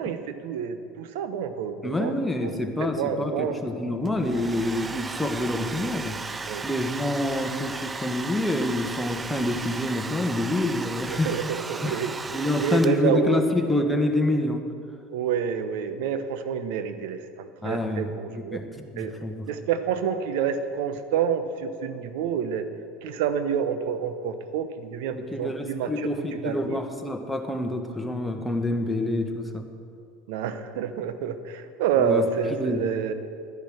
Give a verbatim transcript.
il fait tout, heu, tout ça, bon, heu, Ouais, pourquoi ouais, c'est pas c'est pourquoi pas quelque moi chose d'anormal et ils sortent de l'ordinaire. Les gens sont sur son lit et ils sont en train d'étudier maintenant et de vivre. Il est en train de jouer des classiques pour gagner des millions. Ouais, ouais, mais franchement, il mérite et c'est un très, Ah très bon oui, joueur je et trouve. j'espère franchement qu'il reste constant sur ce niveau, il, qu'il s'améliore encore encore trop, qu'il devienne de Et plus qu'il en plus reste mature plutôt petit à fidèle au petit. Barça, pas comme d'autres gens, heu, comme Dembélé et tout ça. Non, Il oh, reste c'est c'est fidèle. le